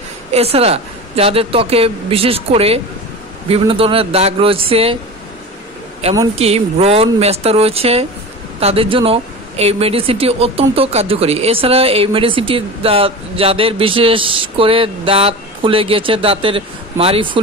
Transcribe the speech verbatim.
এছাড়া যাদের ত্বকে বিশেষ করে বিভিন্ন ধরনের দাগ রয়েছে, এমনকি ব্রণ মেস্তা রয়েছে, তাদের জন্য এই মেডিসিনটি অত্যন্ত কার্যকরী। এছাড়া এই মেডিসিনটি যাদের বিশেষ করে দাঁত ফুলে গিয়েছে, দাঁতের মাড়ি ফুলে